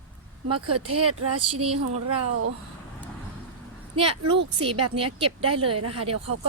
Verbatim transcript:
มะเขือเทศราชินีของเราเนี่ยลูกสีแบบนี้เก็บได้เลยนะคะเดี๋ยวเขาก็